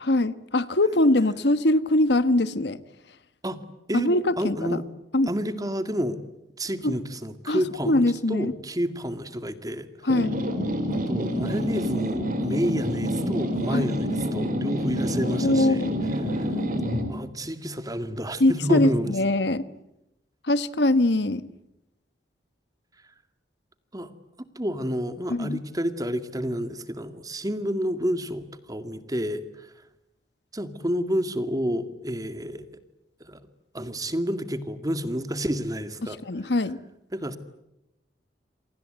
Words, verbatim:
はい。あ、クーポンでも通じる国があるんですね。あ、え、アメリカあ、あ圏かな。の、あ、アメリカでも地域によってそのあ、クーそうなんでパンの人すね。とキューパンの人がいて、はい。あと、マヨネーズのメイヤネーズとマヨネーズと両方いらっしゃいましたし、あ、地域差ってあるんだっていうのを思い地域差ですました。ね。確かに。あ、あとは、あの、まあ、ありきたりっちゃありきたりなんですけど、あの新聞の文章とかを見て、じゃあこの文章を、えーあの、新聞って結構文章難しいじゃないですか。確かに。はい。だから